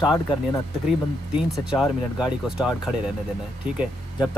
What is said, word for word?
Start करनी है ना, तकरीबन तीन से चार मिनट गाड़ी को स्टार्ट खड़े रहने देना है, ठीक है। जब